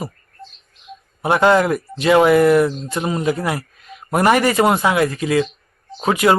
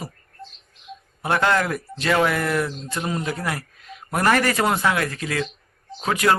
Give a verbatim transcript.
तू मला काय लागले जेवायचं म्हणलं की नाही मग नाही द्यायचं म्हणून सांगायचं क्लिअर खुर्चीवर